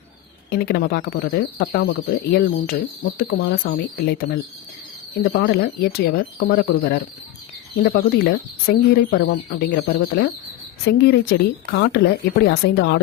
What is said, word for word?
இன்றைக்கி நம்ம பார்க்க போகிறது பத்தாம் வகுப்பு இயல் மூன்று முத்துக்குமாரசாமி பிள்ளைத்தமிழ். இந்த பாடலை இயற்றியவர் குமரகுருபரர். இந்த பகுதியில் செங்கீரை பருவம் அப்படிங்கிற பருவத்தில் செங்கீரை செடி காற்றில் எப்படி அசைந்து ஆடு